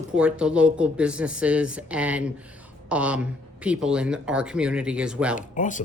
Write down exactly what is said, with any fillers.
support the local businesses and um, people in our community as well. Awesome.